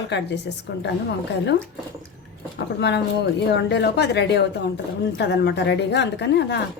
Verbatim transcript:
Cut చేసేసుకుంటాను వంకాయలు. అప్పుడు మనము ఇది వండేలోపు అది రెడీ అవుతూ ఉంటుంది ఉంటుంది అనమాట రెడీగా. అందుకని అలా